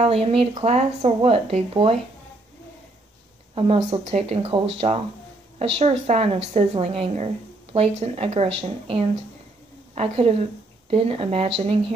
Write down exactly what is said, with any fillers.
Rallying me to class or what, big boy? A muscle ticked in Cole's jaw, a sure sign of sizzling anger, blatant aggression, and I could have been imagining him